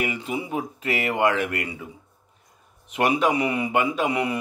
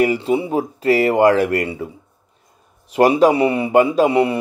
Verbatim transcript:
துன்புற்றே வாழ வேண்டும். சொந்தமும் பந்தமும்